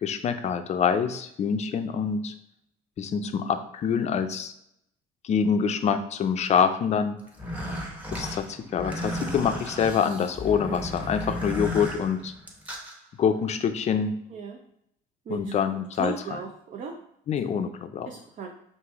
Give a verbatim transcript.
Geschmäcker halt Reis, Hühnchen und bisschen zum Abkühlen als Gegengeschmack zum Scharfen dann das Tzatziki. Aber Tzatziki mache ich selber anders, ohne Wasser. Einfach nur Joghurt und Gurkenstückchen Ja. und Mit dann Salz rein. Knoblauch, oder? Ne, ohne Knoblauch. Ist fein.